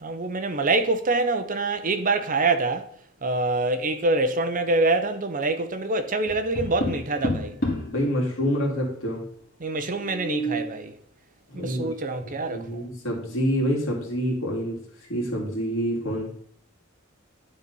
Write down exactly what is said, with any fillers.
हाँ, वो मैंने मलाई कोफ्ता है ना उतना एक बार खाया था। अ, एक रेस्टोरेंट में गया था तो मलाई कोफ्ता मेरे को अच्छा भी लगा था, लेकिन बहुत मीठा था भाई। भाई मशरूम रख सकते हो। नहीं, मशरूम मैंने नहीं खाए भाई। मैं सोच रहा हूँ क्या रखूँ। सब्जी भाई, सब्जी कौन सी सब्जी? कौन